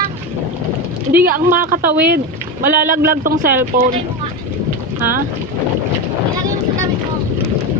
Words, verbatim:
Hindi nga ang makakatawid. Malalaglag tong cellphone. Ha? Ilagay mo sa damit mo.